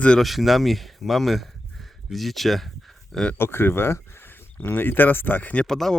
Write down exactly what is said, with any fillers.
Z roślinami mamy, widzicie, okrywę. I teraz tak, nie padało